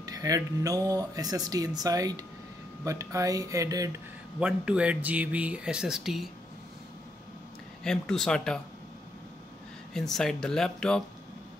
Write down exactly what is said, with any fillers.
had no S S D inside, but I added one twenty-eight G B S S D M two SATA inside the laptop,